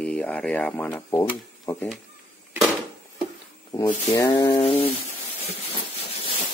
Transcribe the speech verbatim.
di area manapun. Oke. Kemudian